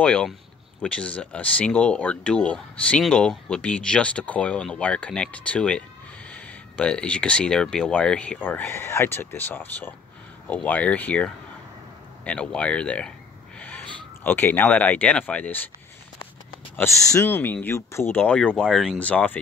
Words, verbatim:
coil, which is a single or dual. Single would be just a coil and the wire connected to it. But as you can see, there would be a wire here, or I took this off, so a wire here and a wire there. Okay, now that I identify this, assuming you pulled all your wirings off it,